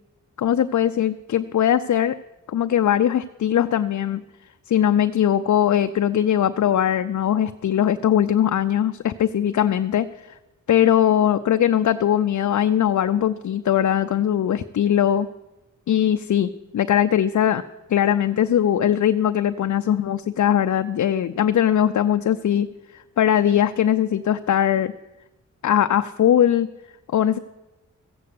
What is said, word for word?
¿cómo se puede decir? Que puede hacer como que varios estilos también. Si no me equivoco, eh, creo que llegó a probar nuevos estilos estos últimos años específicamente, pero creo que nunca tuvo miedo a innovar un poquito, ¿verdad? Con su estilo. Y sí, le caracteriza claramente su, el ritmo que le pone a sus músicas, ¿verdad? Eh, a mí también me gusta mucho así para días que necesito estar a, a full o